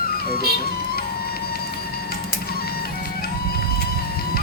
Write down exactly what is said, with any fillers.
এই দেখুন